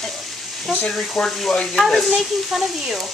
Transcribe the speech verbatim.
You said record me while you did I this. I was making fun of you.